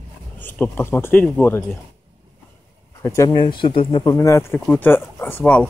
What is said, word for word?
чтобы посмотреть в городе. Хотя мне все это напоминает какую-то свалку.